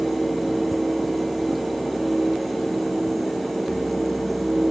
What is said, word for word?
(no speech)